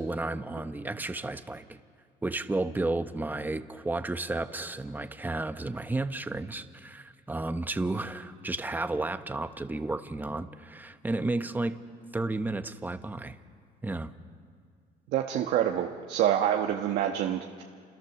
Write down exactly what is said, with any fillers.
when I'm on the exercise bike, which will build my quadriceps and my calves and my hamstrings um, to just have a laptop to be working on. And it makes like thirty minutes fly by. Yeah. That's incredible. So I would have imagined